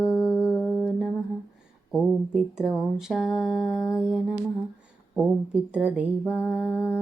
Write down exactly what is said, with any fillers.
नमः। ओम पितृवंशाय नमः। ओम पितृदेवा